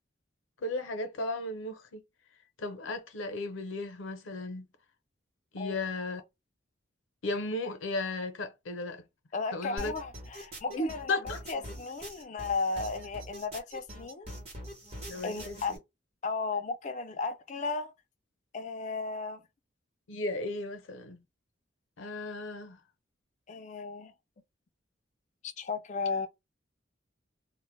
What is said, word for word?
كل حاجات طالعة من مخي. طب أكلة ايه باليه مثلا؟ يا يا مو يا ك... ايه ده، لأ. انا هقول كمان بدل. ممكن النبات ياسمين، آه، ال- النبات ياسمين. نبات الأ... اسود. او ممكن الاكله. آه... يا ايه مثلا؟ آه... آه... مش فاكره.